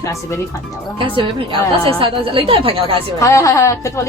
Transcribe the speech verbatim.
介紹俾啲朋友啦，介紹俾朋友，多謝晒多謝，你都係朋友介紹嚟，係啊係係，佢話呢